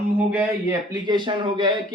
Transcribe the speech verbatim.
हो गए, ये एप्लीकेशन हो गए कि